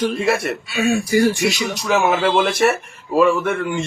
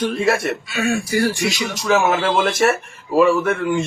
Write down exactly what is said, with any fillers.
ঠিক আছে, ত্রিশূল ছুঁড়ে মারবে বলেছে, ওরা ওদের